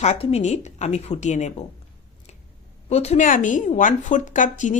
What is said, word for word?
সাত মিনিট আমি ফুটিয়ে নেব। প্রথমে আমি ওয়ান ফোর্থ কাপ চিনি